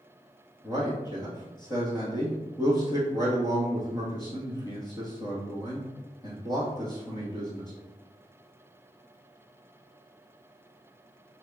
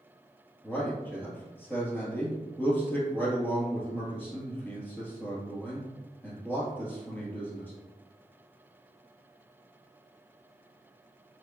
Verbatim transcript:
Right, Jeff, says Andy. We'll stick right along with Murchison if he insists on going, and block this funny business.